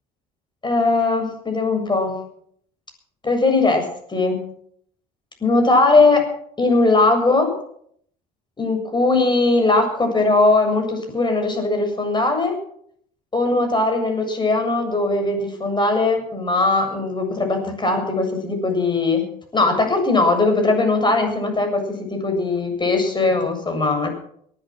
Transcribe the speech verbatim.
Ehm, vediamo un po'. Preferiresti nuotare in un lago in cui l'acqua però è molto scura e non riesci a vedere il fondale, o nuotare nell'oceano dove vedi il fondale, ma mm, dove potrebbe attaccarti qualsiasi tipo di... No, attaccarti no, dove potrebbe nuotare insieme a te qualsiasi tipo di pesce o insomma...